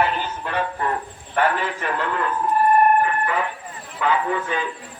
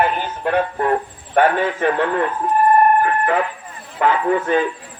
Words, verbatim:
इस व्रत को करने से मनुष्य सब पापों से